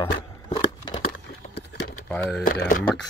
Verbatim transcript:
Weil der Max